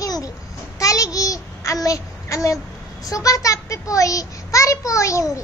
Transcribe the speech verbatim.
కలిగి ఆమె ఆమె సుభ తప్పిపోయి పారిపోయింది.